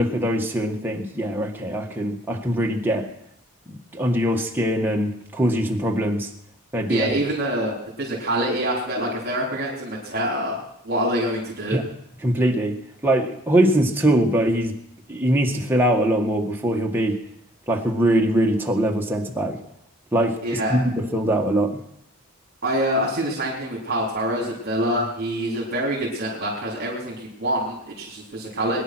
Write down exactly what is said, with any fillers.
look at those two and think, yeah, okay, I can I can really get under your skin and cause you some problems. They'd be yeah, able... even the, the physicality aspect, like if they're up against a Mateta, what are they going to do? Yeah, completely. Like, Huijsen's tall, but he's he needs to fill out a lot more before he'll be like a really, really top level centre back. Like, he's yeah. filled out a lot. I uh, I see the same thing with Pau Torres at Villa. He's a very good centre back, has everything you want. It's just his physicality.